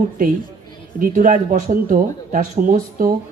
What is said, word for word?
মুহূর্তেই ঋতুরাজ বসন্ত তার সমস্ত